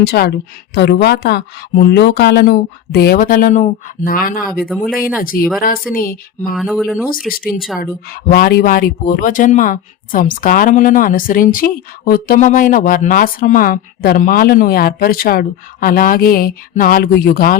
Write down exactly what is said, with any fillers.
చాడు. తరువాత ముల్లోకాలను, దేవతలను, నానా విధములైన జీవరాశిని, మానవులను సృష్టించాడు. వారి వారి పూర్వజన్మ సంస్కారములను అనుసరించి ఉత్తమమైన వర్ణాశ్రమ ధర్మాలను ఏర్పరిచాడు. అలాగే నాలుగు యుగాల